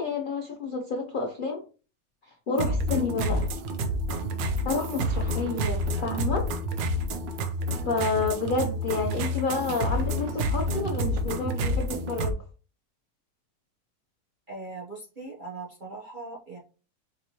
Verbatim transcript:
إن أنا أشوف مسلسلات وأفلام وأروح السينما بقى، أروح مسرحية فاهمة؟ فبجد يعني أنتِ بقى عندِك نفس الحظ والّا مش من النوع اللي بيحب يتفرّج؟ آآ بُصّي، أنا بصراحة يعني